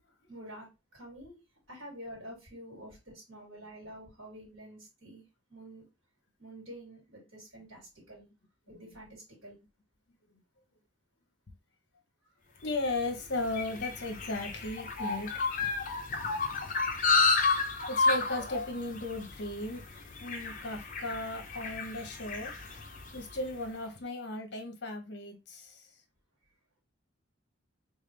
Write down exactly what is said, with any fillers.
Murakami. I have heard a few of this novel. I love how he blends the mun- mundane with this fantastical, with the fantastical. Yes, uh, that's exactly it. It's like uh, stepping into a dream. Mm, Kafka on the Shore is still one of my all-time favorites.